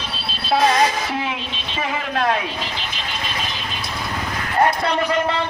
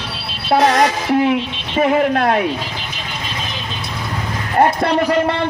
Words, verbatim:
তারা একটি প্রহর নাই। একটা মুসলমান